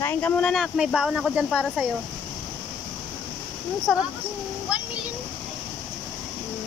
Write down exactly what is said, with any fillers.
Kain ka muna, nak. May baon ako dyan para sa'yo. Hmm, sarap. One million.